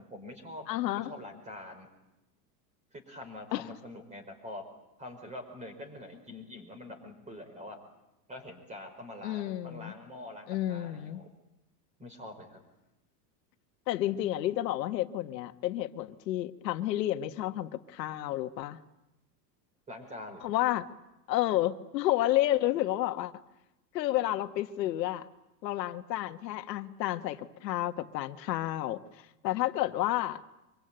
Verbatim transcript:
ผมไม่ชอบอ่าฮะไม่ชอบล้างจานคือทำมาทำมาสนุกไงแต่พอทำเสร็จแบบเหนื่อยก็เหนื่อยกินอิ่มแล้วมันแบบมันเปื่อยแล้วอ่ะก็เห็นจานต้องมาอืล้างต้องล้างมหม้อล้างอืกระทะอะไรอย่างเงี้ยผมม ไม่ชอบเลยครับแต่จริงๆอ่ะลี่จะบอกว่าเหตุผลเนี้ยเป็นเหตุผลที่ทำให้ลี่อะไม่ชอบทำกับข้าวรู้ปะล้างจานเหรอเพราะว่าเออเพราะว่าลี่รู้สึกว่าแบบว่าคือเวลาเราไปซื้ออ่ะเราล้างจานแค่อ่ะจานใส่กับข้าวกับจานข้าวแต่ถ้าเกิดว่า